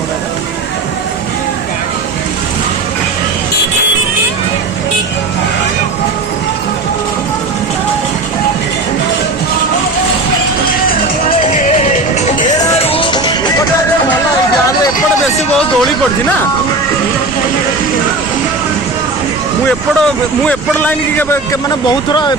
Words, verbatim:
एपट बेसी बहुत दौड़ी पड़ी ना मुझे लाइन की माने बहुत थोड़ा